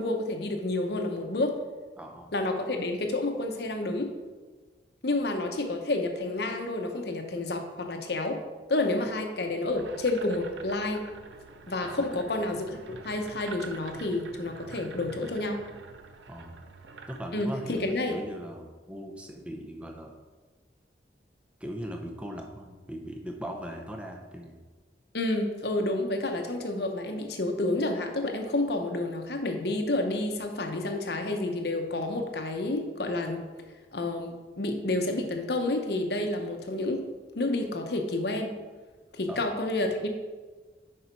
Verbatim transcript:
vua có thể đi được nhiều hơn là một bước, là nó có thể đến cái chỗ một quân xe đang đứng, nhưng mà nó chỉ có thể nhập thành ngang thôi, nó không thể nhập thành dọc hoặc là chéo. Tức là nếu mà hai cái đấy nó ở trên cùng một line và không có con nào giữ hai hai đường chúng nó thì chúng nó có thể đổi chỗ cho nhau. À, tức là ừ, thì cái này như là vua sẽ bị gọi là kiểu như là bị cô lập, bị bị được bảo vệ tối đa. Ừ, ừ đúng, với cả là trong trường hợp là em bị chiếu tướng chẳng hạn, tức là em không còn một đường nào khác để đi, tức là đi sang phải, đi sang trái hay gì thì đều có một cái gọi là uh, bị đều sẽ bị tấn công ấy, thì đây là một trong những nước đi có thể cứu em. Thì ờ. coi như là